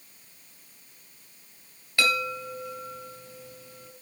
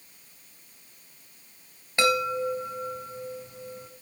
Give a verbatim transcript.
(no speech)